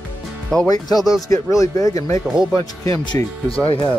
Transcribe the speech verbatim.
I'll wait until those get really big and make a whole bunch of kimchi, because I have